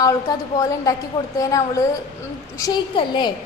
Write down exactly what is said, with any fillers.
അവൾക്ക് അതുപോലെ ഉണ്ടാക്കി കൊടുത്തതിന് അവള് ഷെയ്ക്കല്ലേ